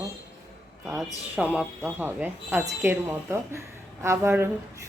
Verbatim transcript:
কাজ সমাপ্ত হবে আজকের মতো। আবার